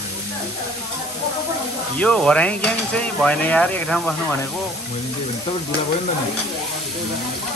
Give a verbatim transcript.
यो हराई ग्याङ चाहिँ भएन यार, एक ठाउँ बस्नु भनेको।